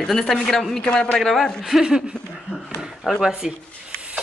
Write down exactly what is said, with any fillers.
¿Dónde está mi, mi cámara para grabar? Algo así.